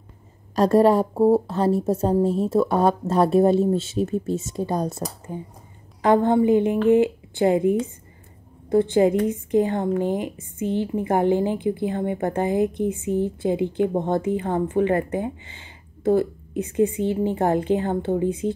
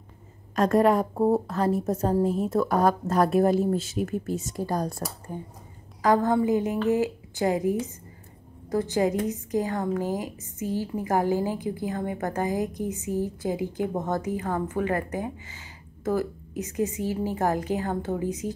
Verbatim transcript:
अगर आपको हनी पसंद नहीं तो आप धागे वाली मिश्री भी पीस के डाल सकते हैं। अब हम ले लेंगे चेरीज़। तो चेरीज़ के हमने सीड निकाल लेने, क्योंकि हमें पता है कि सीड चेरी के बहुत ही हार्मफुल रहते हैं। तो इसके सीड निकाल के हम थोड़ी सी